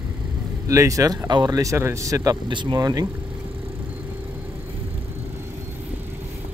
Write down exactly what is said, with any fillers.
laser, our laser is set up this morning.